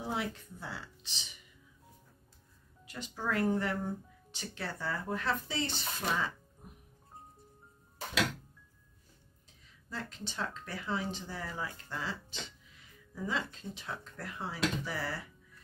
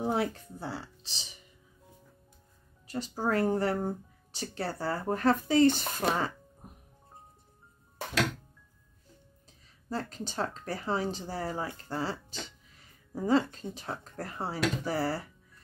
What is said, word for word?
like that. Just bring them together. We'll have these flat. That can tuck behind there like that, and that can tuck behind there